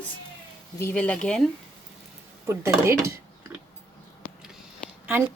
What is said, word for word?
we will again put the lid and